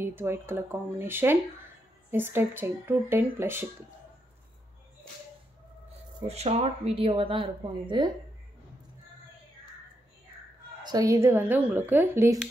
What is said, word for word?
with white color combination. S type chain two ten plus shipping. ஒரு short video தான் இருக்கும் இது. So இது வந்து உங்களுக்கு leaf